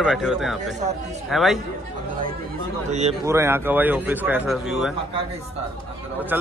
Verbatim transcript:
बैठे होते हैं यहाँ पे है भाई। तो ये पूरा यहाँ का भाई ऑफिस का ऐसा व्यू है। तो चल